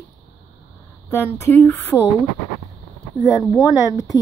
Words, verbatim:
then two full, then one empty.